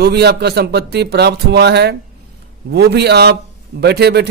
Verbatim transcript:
जो भी आपका संपत्ति प्राप्त हुआ है वो भी आप बैठे बैठे